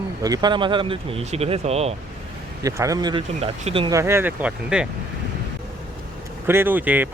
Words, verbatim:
여기 파나마 사람들 좀 인식을 해서 이제 감염률을 좀 낮추든가 해야 될 것 같은데, 그래도 이제